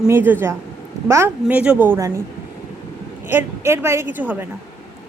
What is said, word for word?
মেজো যা বা মেজো বৌরানী, এর এর বাইরে কিছু হবে না।